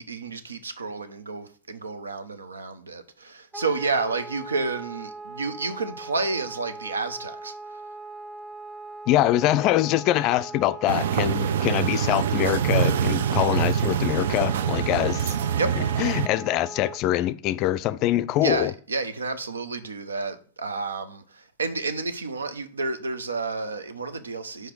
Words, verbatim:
you can just keep scrolling and go and go around and around it. So yeah, like you can you you can play as like the Aztecs. Yeah, I was I was just gonna ask about that. Can can I be South America and colonize North America like as yep. as the Aztecs or in Inca or something? Cool. Yeah, yeah, you can absolutely do that. Um, and and then if you want, you there there's uh in one of the D L Cs